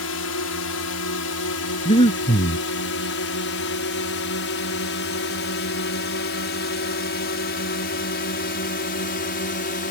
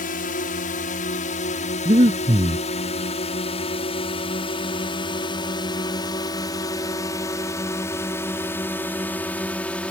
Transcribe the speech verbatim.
Mhm.